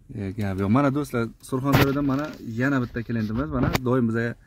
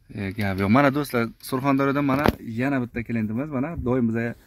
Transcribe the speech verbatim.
Gap yo'q. Mana do'stlar, Surxondaryodan mana yana bitta klientimiz, mana doim bizga